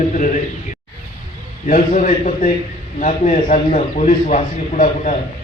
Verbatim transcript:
ಎರಡು ಸಾವಿರದ ಇಪ್ಪತ್ತ ನಾಲ್ಕನೇ ಸಾಲಿನ ಪೊಲೀಸ್ ವಾರ್ಷಿಕ ಕೂಡ ಕೂಡ